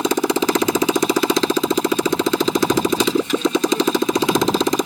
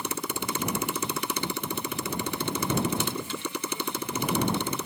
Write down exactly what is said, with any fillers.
(no speech)